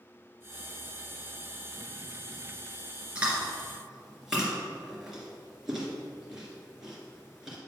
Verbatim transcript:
(no speech)